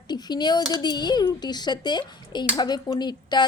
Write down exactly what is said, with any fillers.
টিফিনেও যদি রুটির সাথে এইভাবে পনিরটা